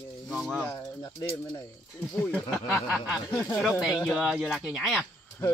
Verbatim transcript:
Ngon không? Nhặt đêm cái này cũng vui. Cái đốt đèn vừa vừa lạc vừa nhảy à.